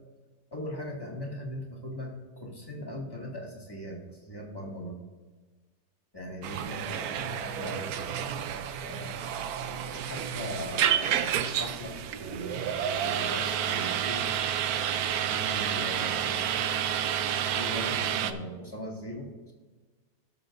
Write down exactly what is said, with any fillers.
أول حاجة تعملها إن أنت تاخد لك كورسين أو ثلاثة أساسيات أساسيات برمجة. يعني لو حتى يشرح لك في واحد اسمه أسامة الزيرو